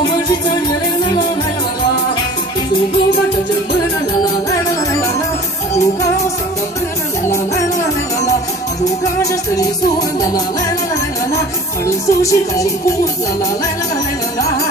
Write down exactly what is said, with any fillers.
Sushi,